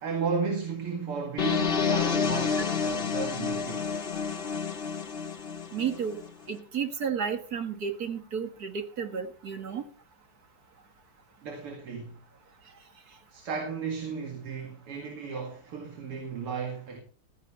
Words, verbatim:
I'm always looking for ways to balance myself without losing me. Me too. It keeps a life from getting too predictable, you know. Definitely. Stagnation is the enemy of fulfilling life, I